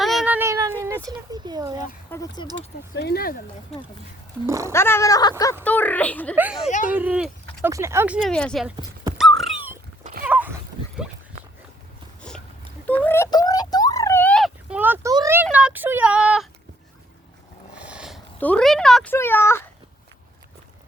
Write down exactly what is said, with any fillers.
Lan lan lan ne sille video ja. Laitat sen postaa. Se ei näytä meitä. Tänään mennään hakkaa turri. Turri. Onks ne, onks ne vielä siellä? Turri! Turri, turri, turri! Mulla on turrin naksuja! Turrin naksuja!